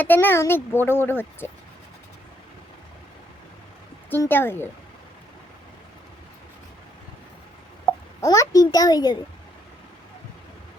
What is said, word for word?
এতে না অনেক বড় বড় হচ্ছে, তিনটা হয়ে যাবে আমার তিনটা হয়ে যাবে।